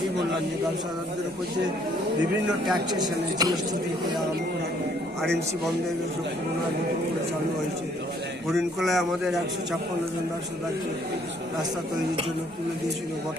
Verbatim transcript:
বললাম যে ব্যবসাদারদের উপর যে বিভিন্ন ট্যাক্সেশন জিএসটি থেকে আরম্ভ করে আরএমসি বন্ধ হয়ে গেছে, পুনরায় নতুন করে চালু হয়েছে। হরিণখোলায় আমাদের একশো ছাপ্পান্ন জন ব্যবসাদারকে রাস্তা তৈরির জন্য তুলে দিয়েছিল।